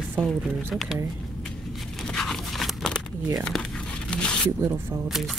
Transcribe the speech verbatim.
Folders, okay. Yeah, cute little folders.